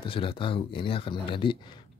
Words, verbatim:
Kita sudah tahu ini akan menjadi